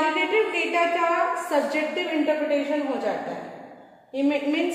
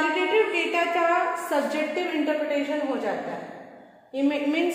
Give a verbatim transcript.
Qualitative data का subjective interpretation हो जाता है। मीन्स